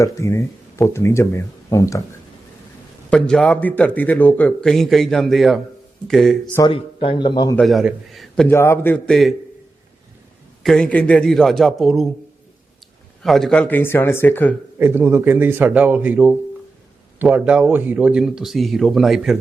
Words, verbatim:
ਧਰਤੀ ਨੇ ਪੁੱਤ ਨਹੀਂ ਜੰਮਿਆ ਹੁਣ ਤੱਕ। ਪੰਜਾਬ ਦੀ ਧਰਤੀ ਤੇ ਲੋਕ ਕਈ ਕਹੀ ਜਾਂਦੇ ਆ ਕਿ ਸੌਰੀ ਟਾਈਮ ਲੰਮਾ ਹੁੰਦਾ ਜਾ ਰਿਹਾ। ਪੰਜਾਬ ਦੇ ਉੱਤੇ ਕਈ ਕਹਿੰਦੇ ਆ ਜੀ ਰਾਜਾ ਪੋਰੂ, ਅੱਜ ਕੱਲ੍ਹ ਕਈ ਸਿਆਣੇ ਸਿੱਖ ਇੱਧਰ ਉਧਰ ਕਹਿੰਦੇ ਜੀ ਸਾਡਾ ਉਹ ਹੀਰੋ, ਤੁਹਾਡਾ ਉਹ ਹੀਰੋ ਜਿਹਨੂੰ ਤੁਸੀਂ ਹੀਰੋ ਬਣਾਈ ਫਿਰ